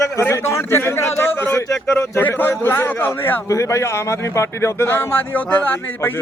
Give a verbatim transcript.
Account check ਕਰਾ ਲਓ, check ਕਰੋ ਚੈੱਕ ਕਰੋ। ਤੁਸੀਂ ਭਾਈ ਆਮ ਆਦਮੀ ਪਾਰਟੀ ਦੇ ਅਹੁਦੇਦਾਰ, ਆਮ ਆਦਮੀ ਅਹੁਦੇਦਾਰ ਨੇ ਜੀ ਬਾਈ।